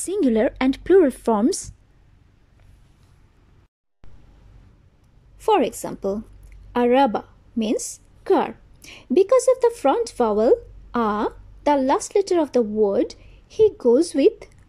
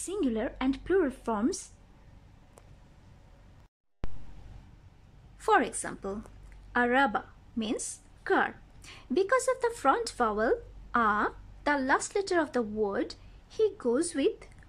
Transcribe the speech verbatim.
singular and plural forms. For example, araba means car. Because of the front vowel a, the last letter of the word, he goes with